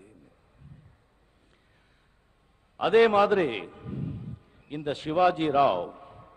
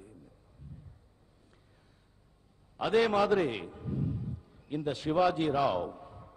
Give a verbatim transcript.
அதே மாதிரி இந்த சிவாஜி ராவ்